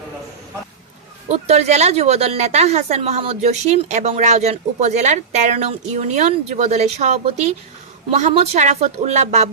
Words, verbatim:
উত্তর জেলা যুবদল নেতা হাসান মোহাম্মদ জসিম এবং রাউজান উপজেলার তেরো নং ইউনিয়ন যুবদলের সভাপতি মোহাম্মদ শারাফত উল্লাহ বাবু